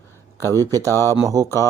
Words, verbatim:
కవి పితామహు కా